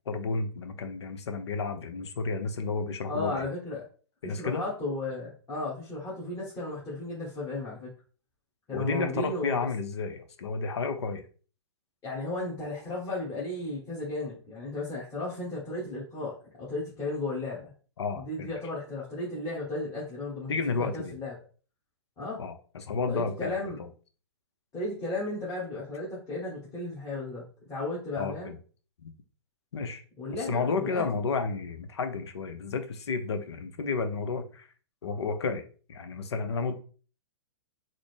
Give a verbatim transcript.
طربون لما كان بي- مثلا بيلعب ابن سوريا، الناس اللي هو بيشرحوا اه ماتش. على فكرة في في ناس كده. شروحات و اه في شروحات، وفي ناس كانوا محترفين جدا في العلم على فكرة، كانوا ودي موجودين الاحتراف فيها عامل وبس. ازاي اصل هو دي حقيقه كويس. يعني هو انت الاحتراف بقى بيبقى ليه كذا جانب، يعني انت مثلا احتراف انت بطريقة الإلقاء او طريقة الكلام جوه اللعبة، اه دي دي فهمت. يعتبر احتراف. طريقة اللعب وطريقة القتل برضه، ما انت تيجي من في الوقت حركات في دي. اللعب. اه اه اصابات بقى طريقة وكده الكلام احباطات. طريقة الكلام انت بقى بتبقى طريقتك كأنك بتتكلم في الحياة بالظبط، اتعودت بقى اه فاهم. فهمت. ماشي، بس واللعب الموضوع كده والقتل. موضوع يعني متحجم شويه بالذات في السيف ده، بيبقى المفروض يبقى الموضوع واقعي، يعني مثلا انا مت